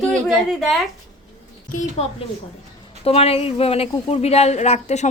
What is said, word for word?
তুই বুঝি দেখ কি প্রবলেম করে তোমার এই মানে কুকুর বিড়াল রাখতে